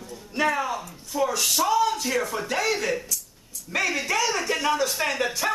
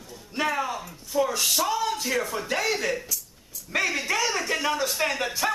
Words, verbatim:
Now, for Psalms here for David, maybe David didn't understand the temple.